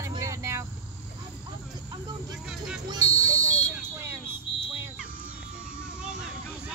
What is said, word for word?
I'm good now. I'm going to get the two twins.